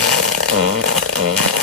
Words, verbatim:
(no speech)